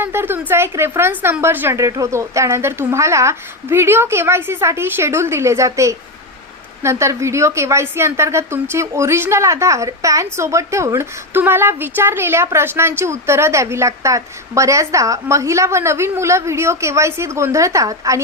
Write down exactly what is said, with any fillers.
नंतर तुमचा एक रेफरन्स नंबर जनरेट होतो. त्यानंतर तुम्हाला व्हिडिओ केवायसी साठी शेड्यूल दिले जाते. नंतर व्हिडिओ केवायसी अंतर्गत तुमचे ओरिजिनल आधार पॅन सोबत ठेवून तुम्हाला विचारलेल्या प्रश्नांची उत्तरं द्यावी लागतात. बऱ्याचदा महिला व नवीन मुलं व्हिडिओ केवायसीत गोंधळतात आणि